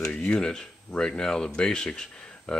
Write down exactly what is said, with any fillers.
the unit right now, the basics. Uh,